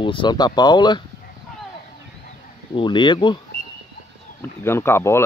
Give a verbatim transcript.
O Santa Paula, o Nego, ligando com a bola.